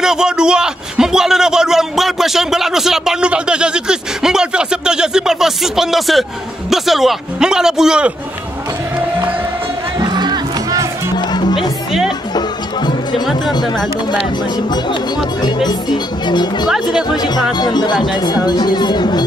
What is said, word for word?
de Vaudois, m'bral de Vaudois, m'bral prêcher, m'bral annoncer la bonne nouvelle de Jésus-Christ, m'bral faire accepter Jésus, m'bral faire suspendre dans ces dans ces lois. M'bral pour eux. Monsieur, je m'entraîne dans ma tombe à manger, je me comprends plus, monsieur. Quand tu l'évangile par entendre dans la grâce à Jésus.